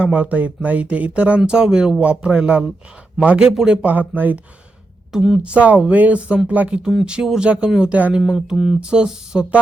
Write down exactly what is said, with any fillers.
सांभाळता येत नाही, ते इतरांचा वेळ वापरायला मागे पुढे पाहत नाहीत. तुमचा वेळ संपला की तुमची ऊर्जा कमी होते आणि मग तुमचं स्वतः